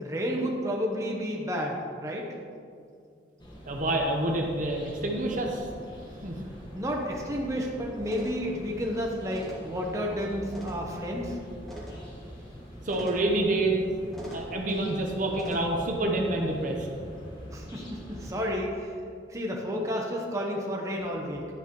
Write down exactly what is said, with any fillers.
Rain would probably be bad, right? Uh, why uh, would it uh, extinguish us? Not extinguish, but maybe it weakens us like water dims our flames. So rainy days, uh, everyone's just walking around super dim and depressed. Sorry. See, the forecast is calling for rain all week.